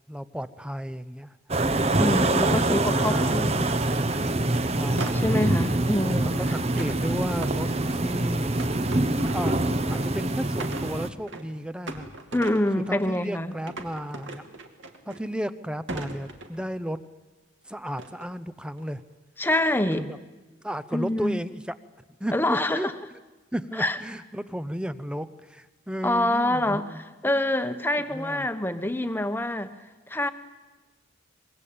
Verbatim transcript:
เราปลอดภัยอย่างเงี้ยแล้วก็ซื้อกับครอบครัวใช่ไหมคะแล้วก็สังเกตด้วยว่ารถที่อาจจะเป็นแค่ส่วนตัวแล้วโชคดีก็ได้นะคือเท่าที่เรียกแกร็บมาเนี่ยเท่าที่เรียกแกร็บมาเนี่ยได้รถสะอาดสะอ้านทุกครั้งเลยใช่สะอาดกว่ารถตัวเองอีกอะรถผมนี่อย่างรกอ๋อเหรอเออใช่เพราะว่าเหมือนได้ยินมาว่าถ้า